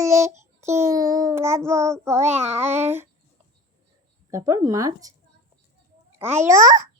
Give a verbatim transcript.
তারপর মাছ কালো